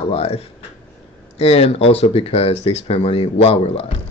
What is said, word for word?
live. And also because they spend money while we're live.